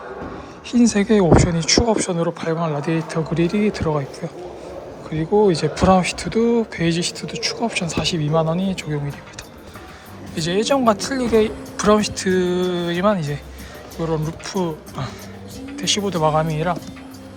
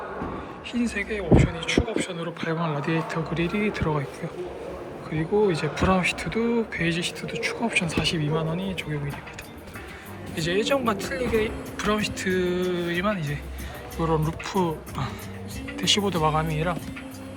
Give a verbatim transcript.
흰색의 옵션이 추가 옵션으로 발광 라디에이터 그릴이 들어가 있고요. 그리고 이제 브라운 시트도 베이지 시트도 추가 옵션 사십이만 원이 적용이 됩니다. 이제 예전과 틀리게 브라운 시트지만 이제 이런 루프 아, 대시보드 마감이랑